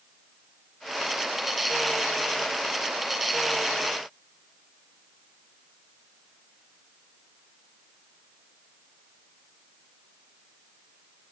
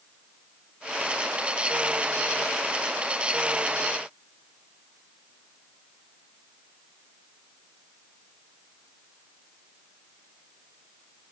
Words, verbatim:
(no speech)